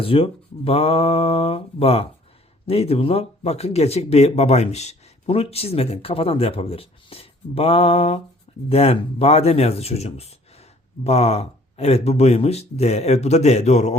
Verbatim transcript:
yazıyor. Baba. Neydi bunlar? Bakın gerçek bir babaymış. Bunu çizmeden, kafadan da yapabilir. Badem. Badem yazdı çocuğumuz. Ba. Evet bu buymuş. D. Evet bu da D. Doğru.